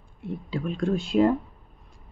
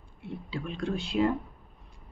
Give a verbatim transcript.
एक double crochet,